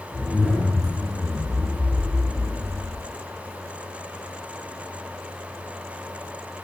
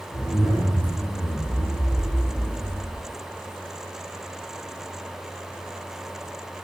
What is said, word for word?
(no speech)